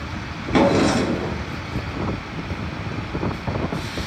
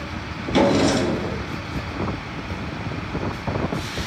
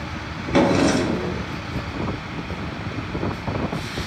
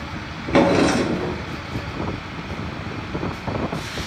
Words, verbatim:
(no speech)